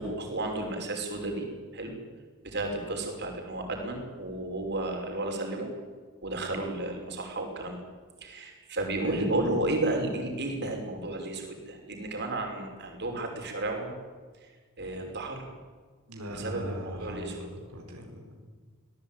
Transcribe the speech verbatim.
اخوه عنده المأساة السوداء دي، حلو، بتاعت القصه بتاعت ان هو ادمن وهو الولد سلمه ودخله المصحه والكلام ده. فبيقول لي بقول له هو ايه بقى ايه ايه بقى الموضوع الاسود ده؟ لان كمان عن عندهم حد في شارعهم آه، انتحر لا بسبب لا الموضوع لا الاسود.